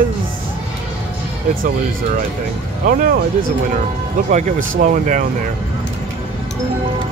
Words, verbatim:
It's a loser, I think. Oh no, it is a winner. Looked like it was slowing down there.